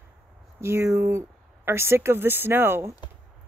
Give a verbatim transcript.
You are sick of the snow.